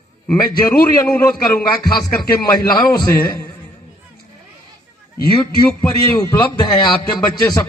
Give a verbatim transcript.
मैं जरूर अनुरोध करूंगा खास करके महिलाओं से, यूट्यूब पर ये उपलब्ध है, आपके बच्चे सब